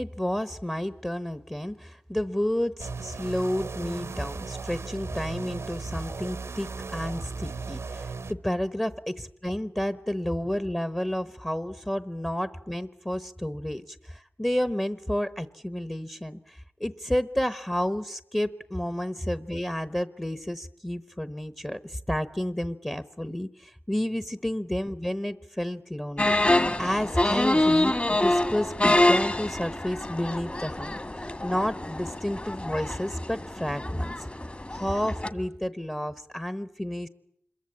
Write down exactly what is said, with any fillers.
It was my turn again. The words slowed me down, stretching time into something thick and sticky. The paragraph explained that the lower level of house are not meant for storage. They are meant for accumulation. It said the house kept moments away other places keep furniture, stacking them carefully, revisiting them when it felt lonely. As I read, whispers began to surface beneath the hum, not distinctive voices but fragments, half breathed laughs, unfinished